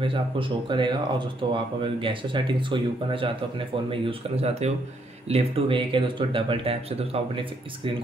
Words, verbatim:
वैसे आपको शो करेगा। और दोस्तों आप अगर गेस्चर सेटिंग्स को यूज़ करना चाहते हो, अपने फ़ोन में यूज़ करना चाहते हो, लिफ्ट टू वेक है दोस्तों, डबल टैप से दोस्तों आप अपने स्क्रीन